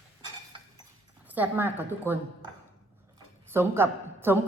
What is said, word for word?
แซ่บมากค่ะทุกคนสมกับสม